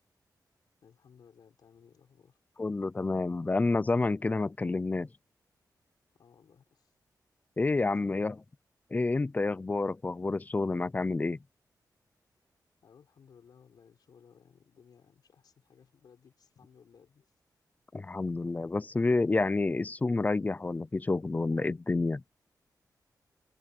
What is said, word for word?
الحمد لله. انت عامل ايه الاخبار؟ كله تمام، بقالنا زمن كده ما اتكلمناش. اه والله بس. ايه يا عم، ايه ايه انت، ايه اخبارك واخبار الشغل معاك عامل ايه؟ اقول الحمد لله والله. الشغل يعني الدنيا مش احسن حاجه في البلد دي، بس الحمد لله يا ابني. الحمد لله، بس بي يعني السوق مريح ولا في شغل ولا ايه الدنيا؟